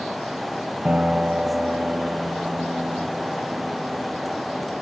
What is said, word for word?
(no speech)